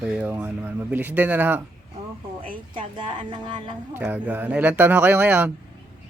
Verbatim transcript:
So yung ano man, mabilis din na ho. Oho, ay tiyagaan na nga lang ho. Tiyagaan. Ilan taon ho kayo ngayon?